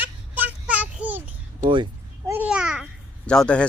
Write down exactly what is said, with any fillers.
কই যাও তো হে